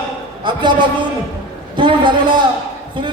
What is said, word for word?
आमच्यापासून दूर झालेला